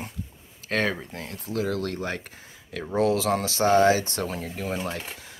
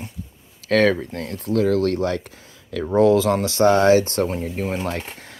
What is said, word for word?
Everything. It's literally like it rolls on the side, so when you're doing like